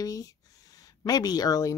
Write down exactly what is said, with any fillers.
maybe, maybe early